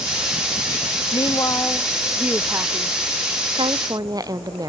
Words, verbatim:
Meanwhile, he was happy. California and America